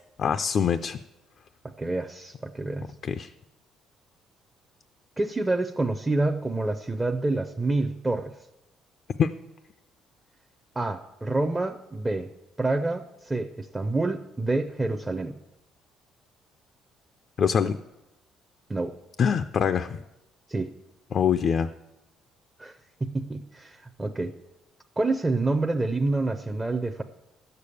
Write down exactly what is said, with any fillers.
Ah, su mecha. Para que veas, para que veas. Ok. ¿Qué ciudad es conocida como la ciudad de las mil torres? A. Roma. B. Praga. C. Estambul. D. Jerusalén. Jerusalén. No. Praga. Sí. Oh, yeah. Ok. ¿Cuál es el nombre del himno nacional de Francia?